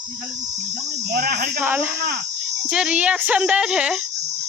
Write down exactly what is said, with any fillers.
যে রিয়াকশন দেয় রে